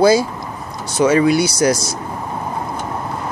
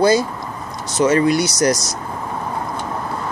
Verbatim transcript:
way, so it releases